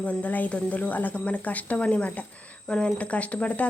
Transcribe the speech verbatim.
వందలు ఐదు వందలు అలాగ మన కష్టం అనమాట. మనం ఎంత కష్టపడితే